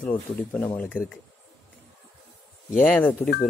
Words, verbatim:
ஒரு துடிப்பு நம்மளுக்கு இருக்குது. ஏன் இந்த துடிப்பு